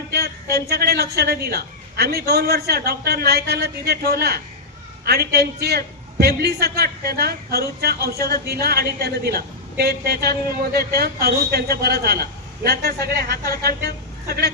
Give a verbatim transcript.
त्यांच्याकडे लक्ष न दिला. आम्ही दोन वर्ष डॉक्टर नायकांना तिथे ठेवला आणि त्यांची फॅमिली सकट त्यांना खरूच्या औषध दिला आणि त्यानं दिला ते त्याच्यामध्ये ते खरू त्यांचा बरा झाला. नंतर सगळे हाताला काढते सगळे